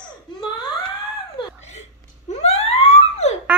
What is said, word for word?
Mom! Mom!